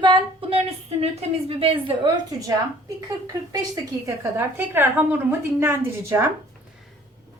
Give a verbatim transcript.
Ben bunların üstünü temiz bir bezle örteceğim. Bir kırk kırk beş dakika kadar tekrar hamurumu dinlendireceğim.